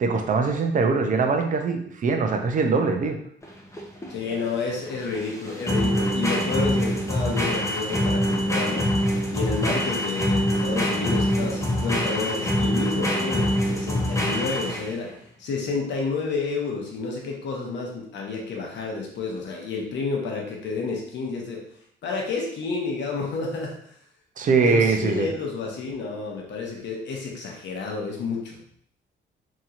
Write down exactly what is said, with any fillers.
te costaban sesenta euros y ahora valen casi cien, o sea, casi el doble, tío. Sí, no, es, es ridículo, es ridículo. Y los juegos que estaban bien, y en el market de sesenta y nueve euros y no sé qué cosas más había que bajar después, o sea, y el premio para que te den skins, ya sé, ¿para qué skin, digamos? Sí, sí, sí. O así, no, me parece que es exagerado, es mucho.